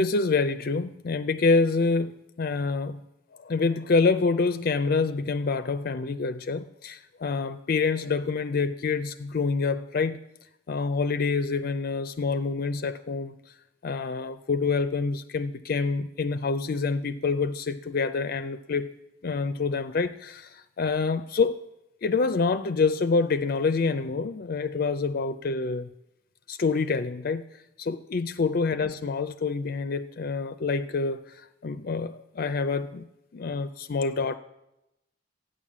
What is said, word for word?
This is very true uh, because uh, uh, with color photos, cameras become part of family culture. Uh, parents document their kids growing up, right? Uh, holidays, even uh, small moments at home. Uh, photo albums can became in houses, and people would sit together and flip uh, through them, right? Uh, so it was not just about technology anymore. Uh, it was about uh, storytelling, right? So each photo had a small story behind it. Uh, like uh, um, uh, I have a uh, small dot